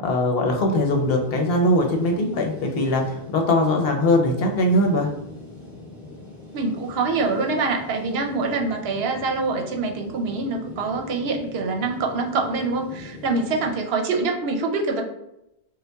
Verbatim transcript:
ờ, gọi là, không thể dùng được cái Zalo ở trên máy tính vậy? Bởi vì là nó to rõ ràng hơn để chat nhanh hơn mà. Mình cũng khó hiểu luôn đấy bạn ạ. Tại vì nhá, mỗi lần mà cái, a, Zalo ở trên máy tính của mình ấy, nó có cái hiện, kiểu là, năm cộng năm cộng lên, đúng không? Là mình sẽ cảm thấy khó chịu nhá. Mình không biết, kiểu, bật